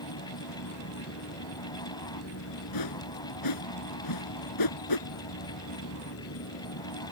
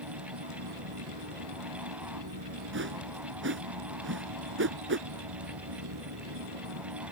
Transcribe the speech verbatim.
(no speech)